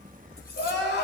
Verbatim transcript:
(no speech)